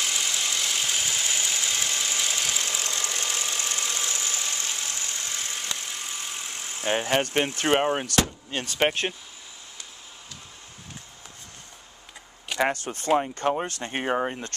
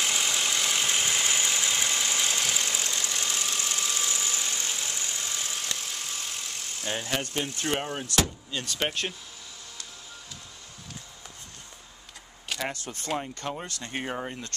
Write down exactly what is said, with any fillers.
It has been through our ins inspection. Passed with flying colors. Now here you are in the